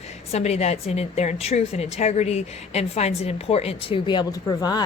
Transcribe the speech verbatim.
somebody that's in it, they're in truth and integrity and finds it important to be able to provide